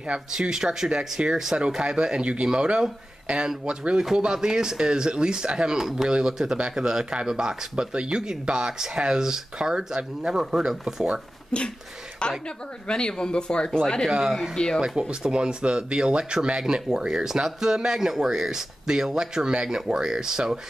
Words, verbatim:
We have two structure decks here, Seto Kaiba and Yugimoto, and what's really cool about these is, at least I haven't really looked at the back of the Kaiba box, but the Yugi box has cards I've never heard of before. Like, I've never heard of any of them before, because like, I didn't uh, do Yu-Gi-Oh! Like, what was the ones, the, the Electromagnet Warriors, not the Magnet Warriors, the Electromagnet Warriors. So,